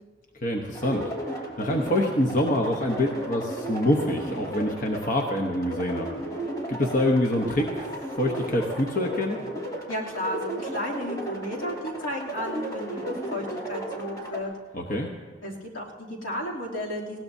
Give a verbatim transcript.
Okay, interessant. Nach einem feuchten Sommer roch ein Bild etwas muffig, auch wenn ich keine Farbveränderung gesehen habe. Gibt es da irgendwie so einen Trick, Feuchtigkeit früh zu erkennen? Ja klar, so kleine Hygrometer, die zeigen an, wenn die Luftfeuchtigkeit zu hoch wird. Okay. Es gibt auch digitale Modelle, die